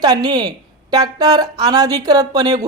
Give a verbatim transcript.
त्यांनी ट्रॅक्टर अनधिकृतपणे